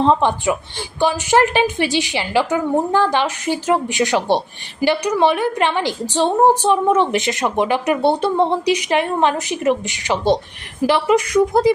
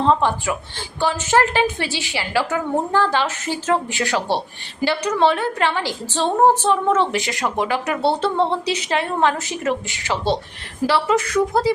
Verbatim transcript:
Mahapatra, consultant physician doctor Munna Das হৃদরোগ বিশেষজ্ঞ, doctor Malay প্রামাণিক যৌন ও চর্মরোগ বিশেষজ্ঞ, ডক্টর গৌতম মোহন্তি স্নায়ু মানসিক রোগ বিশেষজ্ঞ, ডক্টর শুভদীপ